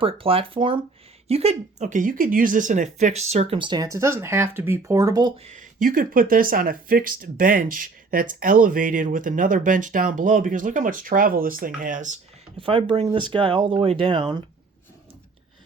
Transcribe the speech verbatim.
separate platform. You could, okay, you could use this in a fixed circumstance. It doesn't have to be portable. You could put this on a fixed bench that's elevated with another bench down below, because look how much travel this thing has. If I bring this guy all the way down,